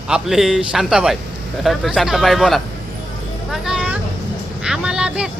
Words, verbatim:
आपली शांताबाई. तर शांताबाई बोला. बघा आम्हाला भेट